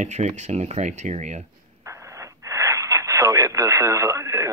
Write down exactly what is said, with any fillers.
metrics and the criteria. So it, this is